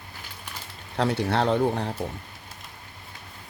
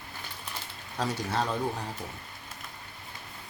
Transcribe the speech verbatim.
ถ้าไม่ถึงห้าร้อยลูกนะครับผม